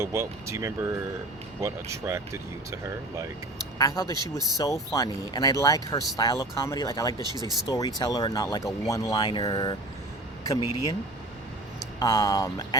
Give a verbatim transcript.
What do you remember? What attracted you to her? Like, I thought that she was so funny, and I like her style of comedy. Like, I like that she's a storyteller and not like a one-liner comedian. Um, and